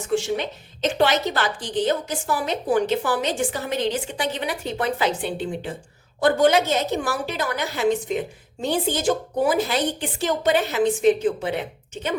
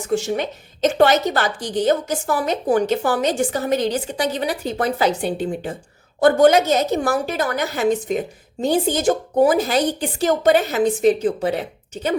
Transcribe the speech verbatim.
इस क्वेश्चन में एक टॉय की बात की गई है, वो किस फॉर्म में, कोन के फॉर्म में, जिसका हमें रेडियस कितना गिवन है थ्री पॉइंट फाइव सेंटीमीटर, और बोला गया है कि mounted on a hemisphere, means ये जो कोन है ये किसके ऊपर है, हेमिस्फीयर के ऊपर है, ठीक है,